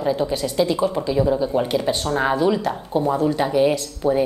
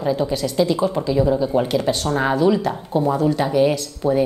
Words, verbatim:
retoques estéticos, porque yo creo que cualquier persona adulta, como adulta que es, puede